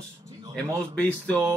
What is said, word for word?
Hemos visto